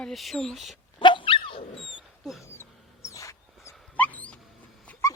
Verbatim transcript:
Yaşıyormuş.